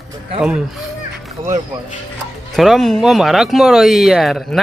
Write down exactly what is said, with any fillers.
આમ ખબર પડે થોડો આમ હરખમાં રહી યાર.